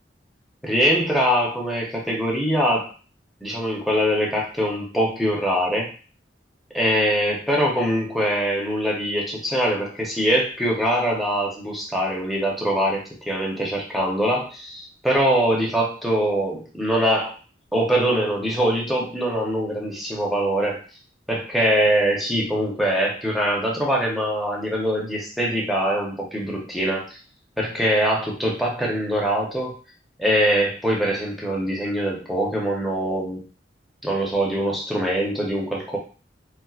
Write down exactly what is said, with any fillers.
Rientra come categoria, diciamo, in quella delle carte un po' più rare, eh, però comunque nulla di eccezionale perché sì, è più rara da sbustare, quindi da trovare effettivamente cercandola, però di fatto non ha, o perlomeno di solito, non hanno un grandissimo valore, perché sì, comunque è più rara da trovare, ma a livello di estetica è un po' più bruttina, perché ha tutto il pattern dorato e poi per esempio il disegno del Pokémon o non lo so, di uno strumento, di un qualcosa.